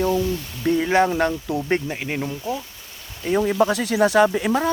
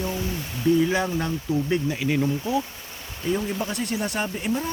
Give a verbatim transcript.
yung bilang ng tubig na ininom ko. Eh, yung iba kasi sinasabi, eh marami.